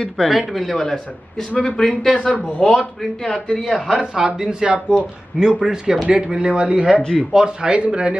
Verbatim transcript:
Paint मिलने वाला है सर। इसमें भी प्रिंट है सर, बहुत प्रिंटें आती रही है, हर सात दिन से आपको न्यू प्रिंट्स की अपडेट मिलने वाली है जी। और साइज में रहने